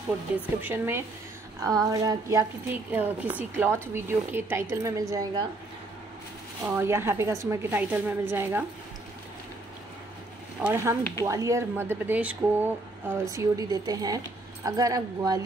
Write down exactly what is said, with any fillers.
Foot description में और या किसी किसी क्लॉथ वीडियो के टाइटल में मिल जाएगा और यहाँ पे कस्टमर के टाइटल में मिल जाएगा। और हम ग्वालियर मध्य प्रदेश को सीओडी देते हैं। अगर आप ग्वालियर